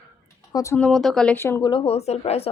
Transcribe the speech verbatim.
পছন্দ মতো কালেকশনগুলো হোলসেল প্রাইস